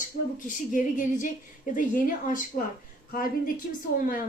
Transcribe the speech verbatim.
aşkla bu kişi geri gelecek ya da yeni aşklar. Kalbinde kimse olmayan